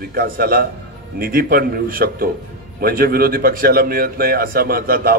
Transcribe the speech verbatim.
विकासाला निधी पण मिळू शकतो, म्हणजे विरोधी पक्षाला मिळत नाही असा माझा दावा